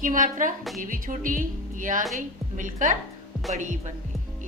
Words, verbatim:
की मात्रा ये भी छोटी, ये आ गई, मिलकर बड़ी बन गई।